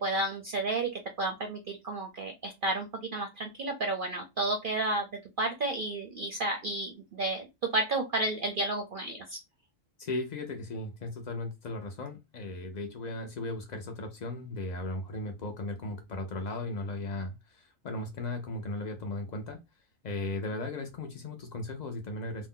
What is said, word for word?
puedan ceder y que te puedan permitir como que estar un poquito más tranquila, pero bueno, todo queda de tu parte y y sa y de tu parte buscar el el diálogo con ellos. Sí, fíjate que sí, tienes totalmente toda la razón. Eh, de hecho, voy a sí voy a buscar esa otra opción de a lo mejor y me puedo cambiar como que para otro lado y no lo había, bueno, más que nada como que no lo había tomado en cuenta. Eh, de verdad agradezco muchísimo tus consejos y también agradezco